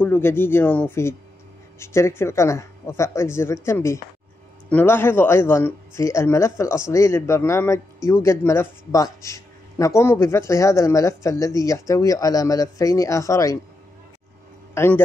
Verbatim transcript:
كل جديد ومفيد. اشترك في القناة وفعل زر التنبيه. نلاحظ أيضا في الملف الأصلي للبرنامج يوجد ملف باتش، نقوم بفتح هذا الملف الذي يحتوي على ملفين آخرين. عند